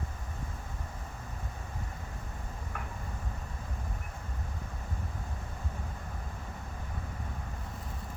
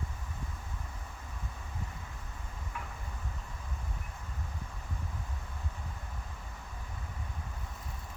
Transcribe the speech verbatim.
(no speech)